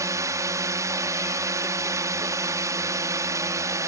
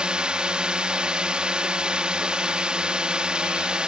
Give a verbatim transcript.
(no speech)